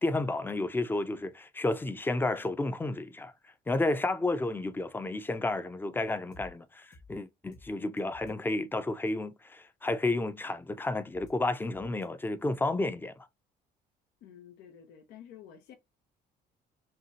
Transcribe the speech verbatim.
电饭煲呢，有些时候就是需要自己掀盖手动控制一下。你要在砂锅的时候，你就比较方便，一掀盖什么时候该干什么干什么，呃，就就比较还能可以到时候可以用还可以用铲子看看底下的锅巴形成没有，这就更方便一点嘛。嗯，对对对，但是我现